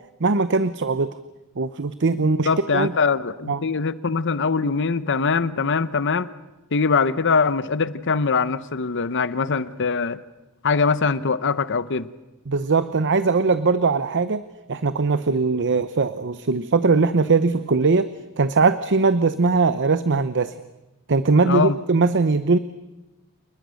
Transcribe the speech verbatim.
مهما كانت صعوبتها. وبت- والمشكله بالظبط. يعني انت كمان. اه. تيجي تدخل مثلا اول يومين تمام تمام تمام، تيجي بعد كده مش قادر تكمل على نفس النهج، مثلا ت- حاجه مثلا توقفك او كده. بالظبط، انا عايز اقول لك برضو على حاجه. احنا كنا في ال- ف- في الفتره اللي احنا فيها دي في الكليه، كان ساعات في ماده اسمها رسم هندسي. كانت الماده دي اه. ممكن مثلا يدونا